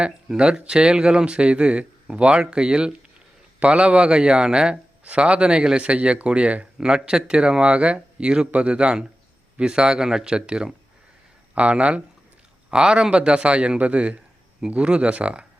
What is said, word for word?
நற்செயல்களும் செய்து வாழ்க்கையில் பல வகையான சாதனைகளை செய்யக்கூடிய நட்சத்திரமாக இருப்பதுதான் விசாக நட்சத்திரம். ஆனால் ஆரம்ப தசா என்பது குரு தசா.